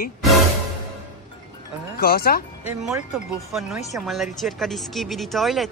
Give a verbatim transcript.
Eh? Cosa? È molto buffo, noi siamo alla ricerca di schividi toilet.